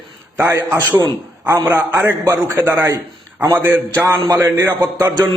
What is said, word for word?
তাই আসুন আমরা আরেকবার রুখে দাঁড়াই আমাদের জানমালের নিরাপত্তার জন্য।